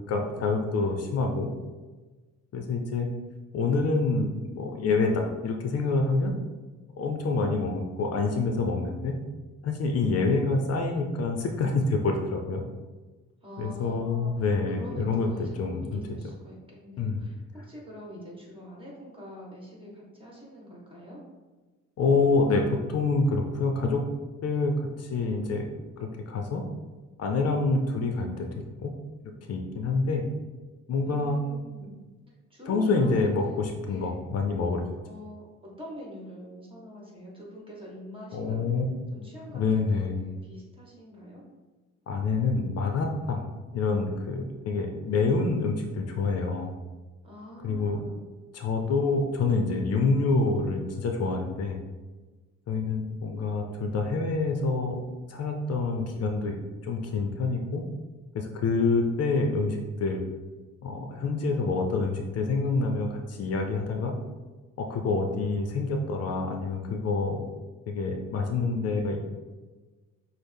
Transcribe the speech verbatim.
그러니까 자극도 심하고. 그래서 이제 '오늘은 뭐 예외다.' 이렇게 생각을 하면 엄청 많이 먹고 안심해서 먹는데 사실 이 예외가 쌓이니까 습관이 돼 버리더라고요. 그래서 아 네 요런 것들 좀 그러시면 문제죠. 수가 있겠네요. 음. 혹시 그럼 이제 주로 아내분과 외식을 같이 하시는 걸까요? 어 네 보통은 그렇고요. 가족들 같이 인제 그렇게 가서 아내랑 둘 이 갈 때도 있고 이렇게 있긴 한데 뭔가 음. 주로 평소에 인제 먹고 그러면은 싶은 거 네. 많이 먹으러 가죠. 어 어떤 메뉴를 선호하세요? 두 분께서 입맛이나 어 좀 취향 같은 네네. 거는 비슷하신가요? 아내는 마라탕 이런 그 되게 매운 음식들 좋아해요. 그리고 아. 저도 저는 인제 육류를 진짜 좋아하는데 저희는 뭔가 둘 다 해외에서 살았던 기간도 이 좀 긴 편이고 그래서 그때 음식들 어 현지에서 먹었던 음식들 생각나면 같이 이야기하다가 "어 그거 어디 생겼더라." 아니면 "그거 되게 맛있는 데가"